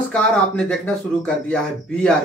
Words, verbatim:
नमस्कार, आपने देखना शुरू कर दिया है बी आर